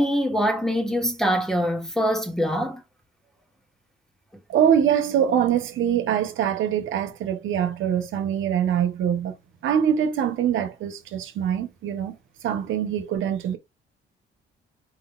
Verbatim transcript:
What made you start your first blog? Oh, yeah, so honestly, I started it as therapy after Samir and I broke up. I needed something that was just mine, you know, something he couldn't be.